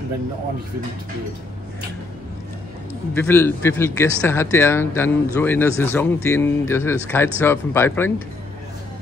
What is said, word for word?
Wenn ordentlich Wind weht. Wie viele wie viel Gäste hat der dann so in der Saison, denen das Kitesurfen beibringt?